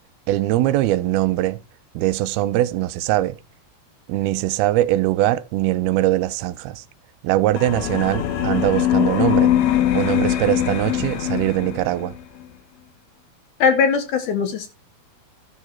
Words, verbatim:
El número y el nombre de esos hombres no se sabe, ni se sabe el lugar ni el número de las zanjas. La Guardia Nacional anda buscando un hombre. Un hombre espera esta noche salir de Nicaragua. Al menos que hacemos esto.